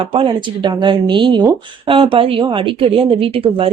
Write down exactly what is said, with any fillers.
அப்பா நினைச்சுக்கிட்டாங்க நீயும் பரியும் அடிக்கடி அந்த வீட்டுக்கு வரி